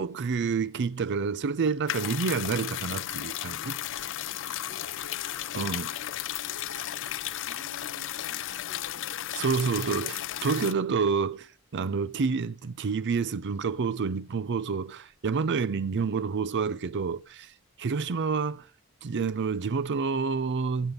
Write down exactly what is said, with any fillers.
僕聞いたから、それでなんか耳が慣れたかなっていう感じ。うん。そうそうそう。東京だと、あの、T、ティービーエス 文化放送、日本放送、山のように日本語の放送あるけど、広島は、あの、地元の